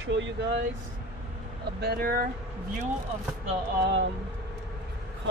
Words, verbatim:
Show you guys a better view of the um